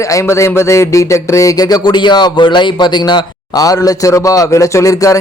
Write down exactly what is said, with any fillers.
ஐம்பது ஐம்பது டிடெக்டர் கேட்கக்கூடிய விலை பார்த்தீங்கன்னா ஆறு லட்சம் ரூபாய் விலை சொல்லியிருக்காரு.